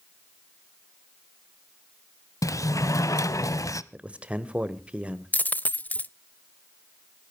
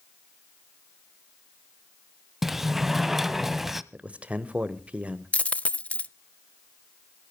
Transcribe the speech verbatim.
It was ten forty p m